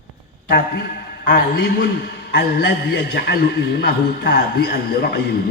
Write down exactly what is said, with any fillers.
Tapi alimun alladzi yaj'alu ilmahu tabi'an li ra'yil